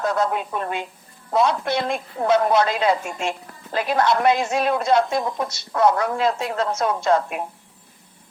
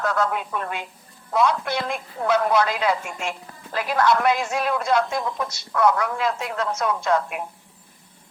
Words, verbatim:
था बिल्कुल भी, बहुत पैनिक बॉडी रहती थी, लेकिन अब मैं इजीली उठ जाती हूँ, कुछ प्रॉब्लम नहीं होती, एकदम से उठ जाती हूँ।